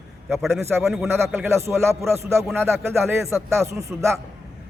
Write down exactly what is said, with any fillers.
त्या फडणवीस साहेबांनी गुन्हा दाखल केला. सोलापुरात सुद्धा गुन्हा दाखल झाले. सत्ता असून सुद्धा